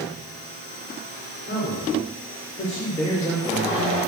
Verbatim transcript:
No, but she bears up.